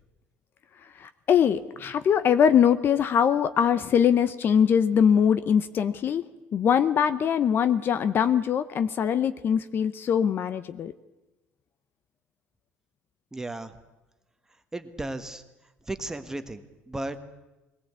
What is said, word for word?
Hey, have you ever noticed how our silliness changes the mood instantly? One bad day and one ju- dumb joke, and suddenly things feel so manageable. Yeah, it does fix everything, but